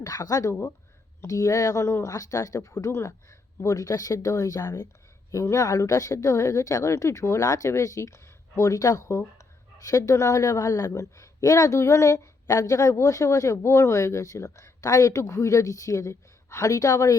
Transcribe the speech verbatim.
ঢাকা দেবো, দিয়ে এখনও আস্তে আস্তে ফুটুক না, বড়িটা সেদ্ধ হয়ে যাবে। এমনি আলুটা সেদ্ধ হয়ে গেছে, এখন একটু ঝোল আছে বেশি, বড়িটা হোক, সেদ্ধ না হলে ভালো লাগবে না। এরা দুজনে এক জায়গায় বসে বসে বোর হয়ে গেছিলো, তাই একটু ঘুরে দিচ্ছি এদের। হাঁড়িটা আবার